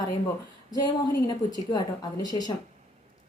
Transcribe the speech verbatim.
പറയുമ്പോൾ ജയമോഹൻ ഇങ്ങനെ പുച്ഛിക്കും കേട്ടോ. അതിനുശേഷം